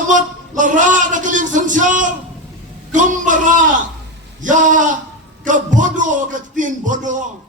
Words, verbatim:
lara nakalim sansyal kumbara ya kabodo katin bodo